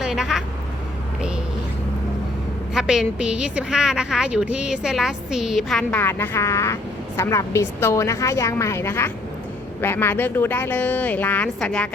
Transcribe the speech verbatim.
เลยนะคะนี่ถ้าเป็นปียี่สิบห้านะคะอยู่ที่เส้นละ สี่พัน บาทนะคะสำหรับบิสโตนะคะยางใหม่นะคะแวะมาเลือกดูได้เลยร้านสัญญา